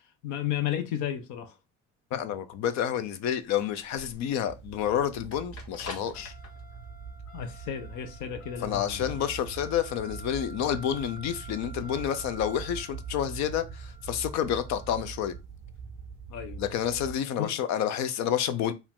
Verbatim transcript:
ما, ما, ما لقيتش زيه بصراحه. لا انا كوبايه القهوه بالنسبه لي لو مش حاسس بيها بمراره البن ما اشربهاش. الساده، هي الساده كده فانا لازم. عشان بشرب ساده، فانا بالنسبه لي نوع البن نضيف، لان انت البن مثلا لو وحش وانت بتشربها زياده فالسكر بيغطي على الطعم شويه. ايوه. لكن انا ساده دي فانا بص، بشرب، انا بحس انا بشرب بن.